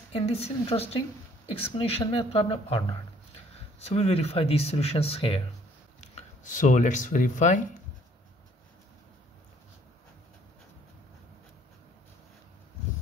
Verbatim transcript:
in this interesting explanation math problem or not. So we'll verify these solutions here. So let's verify.